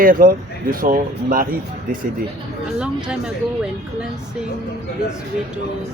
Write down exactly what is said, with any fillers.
de son mari décédé. A long time ago, when cleansing this widow